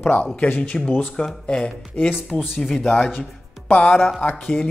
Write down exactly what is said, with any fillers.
Pra, o que a gente busca é expulsividade para aquele